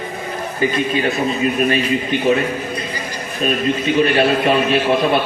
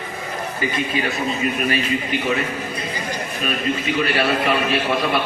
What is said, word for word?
দেখি কীরকম দুজনেই যুক্তি করে। যুক্তি করে গেল, চল যে কথাবার্তা